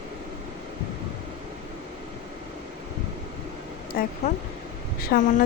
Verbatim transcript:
এখন সামান্য